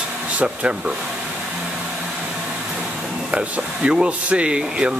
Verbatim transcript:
September. As you will see in